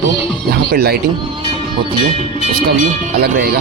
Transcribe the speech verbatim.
तो यहाँ पे लाइटिंग होती है, उसका व्यू अलग रहेगा।